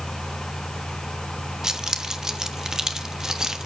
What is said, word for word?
(no speech)